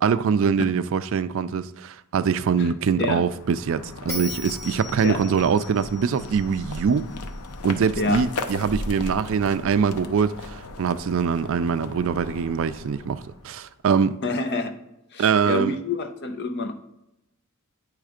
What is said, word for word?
Alle Konsolen, die du dir vorstellen konntest, hatte ich von Kind ja. auf bis jetzt. Also ich, ich habe keine ja. Konsole ausgelassen, bis auf die Wii U. Und selbst ja. die, die habe ich mir im Nachhinein einmal geholt und habe sie dann an einen meiner Brüder weitergegeben, weil ich sie nicht mochte. Ähm, ja, Wii U hat dann irgendwann